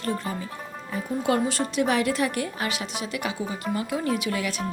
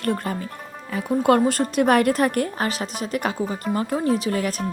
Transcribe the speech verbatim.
গ্রামে। এখন কর্মসূত্রে বাইরে থাকে আর সাথে সাথে কাকু কাকিমাকেও নিয়ে চলে গেছেন